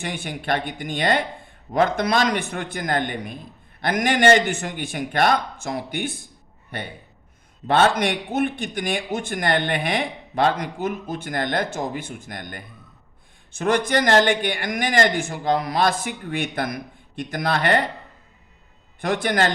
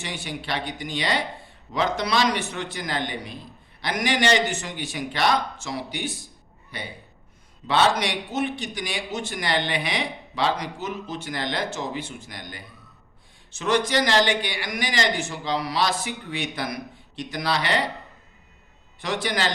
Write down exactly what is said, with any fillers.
संख्या कितनी है वर्तमान में सर्वोच्च न्यायालय में? अन्य न्यायाधीशों की संख्या चौंतीस है। भारत में कुल कितने उच्च न्यायालय हैं? भारत में कुल उच्च न्यायालय चौबीस उच्च न्यायालय हैं। सर्वोच्च न्यायालय के अन्य न्यायाधीशों का मासिक वेतन कितना है? सर्वोच्च न्यायालय